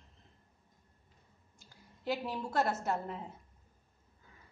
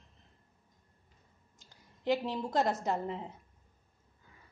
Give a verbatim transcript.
एक नींबू का रस डालना है।